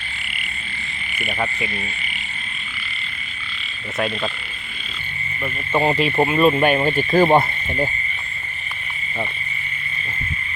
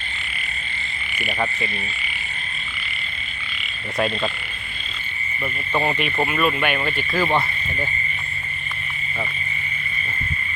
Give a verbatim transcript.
นี่นะครับเป็นเดี๋ยวใส่นี่ก่อนตรงที่ผมรุ่นไปมันก็จะคือบอเห็นไหมครับ